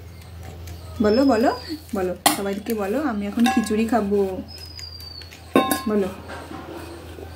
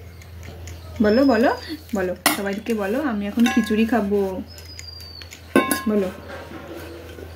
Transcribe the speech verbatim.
বলো বলো বলো সবাইকে বলো আমি এখন খিচুড়ি খাবো বলো।